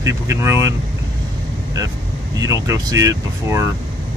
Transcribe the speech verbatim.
people can ruin if you don't go see it before